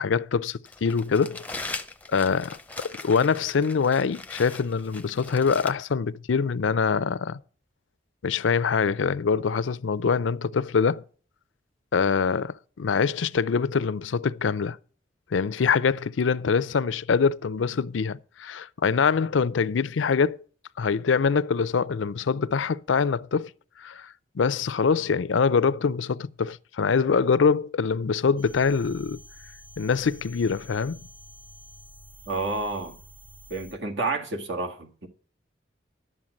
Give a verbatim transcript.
حاجات تبسط كتير وكده. آه وانا في سن واعي شايف ان الانبساط هيبقى احسن بكتير من ان انا مش فاهم حاجة كده يعني. برضو حاسس موضوع ان انت طفل ده آه ما عشتش تجربة الانبساط الكاملة. يعني في حاجات كتير انت لسه مش قادر تنبسط بيها. اي نعم انت وانت كبير في حاجات هيضيع منك الإصا- الانبساط بتاعها بتاع انك طفل، بس خلاص يعني انا جربت انبساط الطفل، فانا عايز بقى اجرب الانبساط بتاع ال... الناس الكبيرة، فاهم؟ اه، فهمتك. انت عكسي بصراحة.